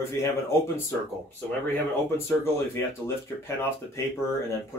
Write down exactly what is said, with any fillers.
If you have an open circle, so whenever you have an open circle, if you have to lift your pen off the paper and then put